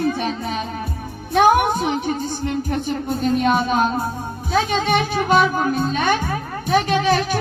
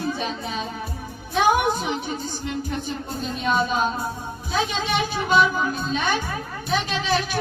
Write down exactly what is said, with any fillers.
Dinləyənlər, nə olsun ki cismim köçüb bu dünyadan, nə qədər ki var bu millət, nə qədər ki